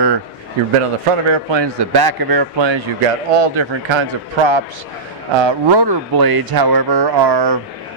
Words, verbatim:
You've been on the front of airplanes, the back of airplanes, you've got all different kinds of props. Uh, rotor blades, however, are